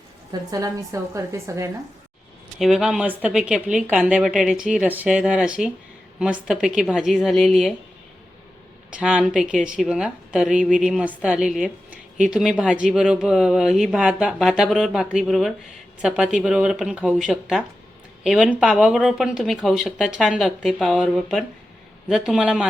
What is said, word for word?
तर चला मी सर्व करते सगळ्यांना। हे बघा मस्तपैकी आपली कांदा बटाट्याची रस्सादार अशी मस्तपैकी भाजी झालेली आहे। छानपैकी अशी बघा तर्री बिरी मस्त आलेली आहे। ही तुम्ही भाजी बरोबर ही भात भाताबरोबर भाकरी बरोबर चपाती बरोबर पण खाऊ शकता, इवन पावाबरोबर पण तुम्ही खाऊ शकता, छान लागते पावाबरोबर पण। जर तुम्हाला